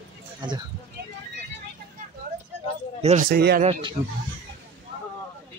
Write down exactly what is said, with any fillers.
इधर से ही यार